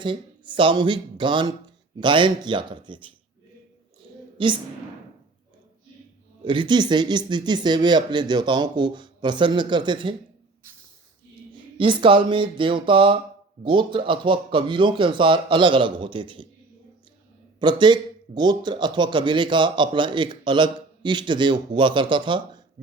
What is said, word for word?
थे, सामूहिक गान गायन किया करते थे। इस रीति से इस रीति से वे अपने देवताओं को प्रसन्न करते थे। इस काल में देवता गोत्र अथवा कबीलों के अनुसार अलग अलग होते थे। प्रत्येक गोत्र अथवा कबीले का अपना एक अलग इष्ट देव हुआ करता था,